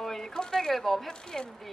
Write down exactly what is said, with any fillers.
저희 컴백 앨범 해피엔딩